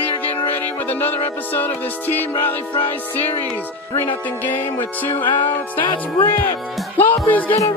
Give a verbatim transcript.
You're getting ready with another episode of this Team Rally Fries series. three nothing game with two outs. That's Riff! Loppy's gonna